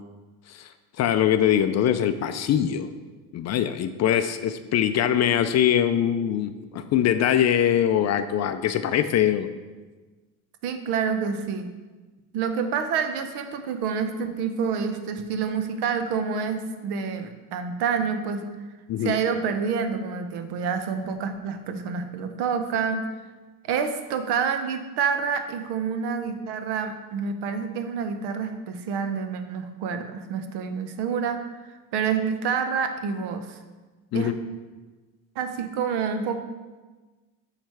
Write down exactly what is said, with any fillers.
¿Sabes lo que te digo? Entonces, el pasillo. Vaya, ¿y puedes explicarme así un, un detalle o a, o a qué se parece? Sí, claro que sí. Lo que pasa, yo siento que con este tipo y este estilo musical, como es de antaño, pues O- se ha Ujú. ido perdiendo con el tiempo. Ya son pocas las personas que lo tocan. Es tocada en guitarra y con una guitarra, me parece que es una guitarra especial de menos cuerdas, no estoy muy segura, pero es guitarra y voz. Y es Ujú. así como un poco